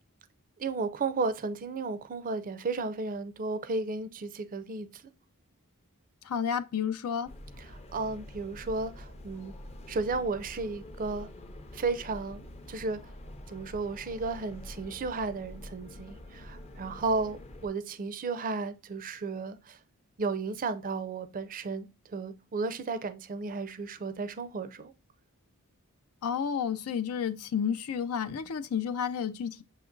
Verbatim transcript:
令我困惑曾经令我困惑的点非常非常多，我可以给你举几个例子。好的呀，比如说？嗯，比如说，嗯，首先我是一个非常就是怎么说，我是一个很情绪化的人曾经。然后我的情绪化就是有影响到我本身，就无论是在感情里还是说在生活中。哦，所以就是情绪化，那这个情绪化它有具体